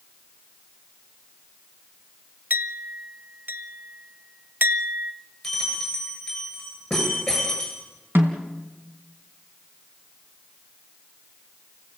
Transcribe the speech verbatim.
(no speech)